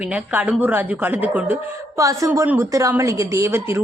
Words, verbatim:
பின்னர் கடம்பூர் ராஜு கலந்து கொண்டு பசும்பொன் முத்துராமலிங்க தேவ திரு